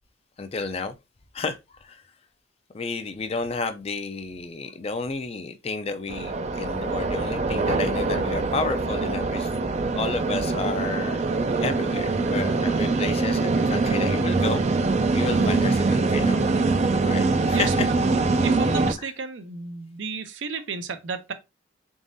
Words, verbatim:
until now. we we don't have the the only thing that we can, or the only thing that I know that we are powerful enough is all of us are everywhere. We're every places, every country that you will go, you will find ourselves in freedom. Yes, Right? if I'm not mistaken, the Philippines at that time